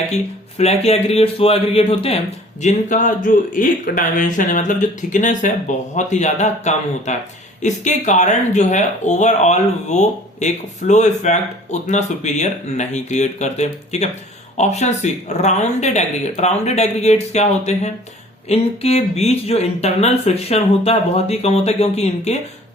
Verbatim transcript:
कि flaky aggregates वो aggregate होते हैं जिनका जो एक डायमेंशन है, मतलब जो थिकनेस है, बहुत ही ज्यादा कम होता है। इसके कारण जो है ओवरऑल वो एक फ्लो इफेक्ट उतना सुपीरियर नहीं क्रिएट करते। ठीक है, option C rounded aggregate. Rounded aggregates क्या होते हैं? इनके बीच जो इंटरनल फ्रिक्शन होता है बहुत ही कम होता है, क्योंकि इनके